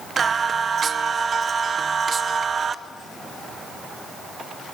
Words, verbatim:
(no speech)